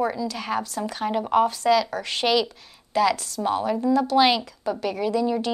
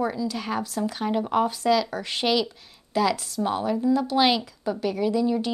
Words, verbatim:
important to have some kind of offset or shape that's smaller than the blank but bigger than your